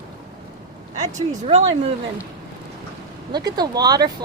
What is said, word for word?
That tree's really moving. Look at the water flow.